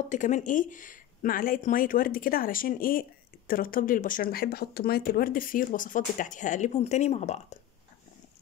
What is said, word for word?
احط كمان ايه معلقه ميه ورد كده علشان ايه ترطب لي البشره. انا بحب احط ميه الورد في الوصفات بتاعتي. هقلبهم تاني مع بعض.